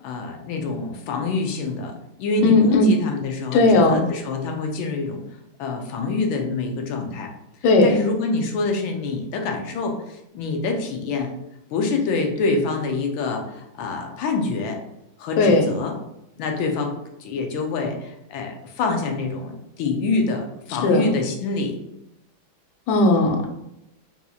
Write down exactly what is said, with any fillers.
呃，那种防御性的，因为你攻击嗯嗯，他们的时候，指责的对哦。时候，他们会进入一种，呃，防御的那么一个状态。但是对。如果你说的是你的感受、你的体验，不是对对方的一个，呃，判决和指对。责，那对方也就会，哎，放下那种抵御的、防御的是。心理。嗯。